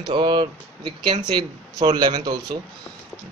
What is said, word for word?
or we can say for eleventh also.